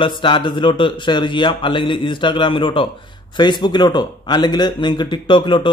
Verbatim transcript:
plus സ്റ്റാറ്റസിലോട്ട് share ചെയ്യാം, അല്ലെങ്കിൽ ഇൻസ്റ്റാഗ്രാമിലോട്ടോ ഫേസ്ബുക്കിലോട്ടോ അല്ലെങ്കിൽ നിങ്ങൾക്ക് ടിക്ടോക്കിലോട്ടോ